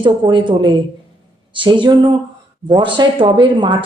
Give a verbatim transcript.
করে তোলে। সেই জন্য বর্ষায় টবের মাটি